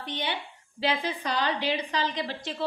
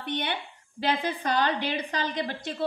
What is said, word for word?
है। वैसे साल डेढ़ साल के बच्चे को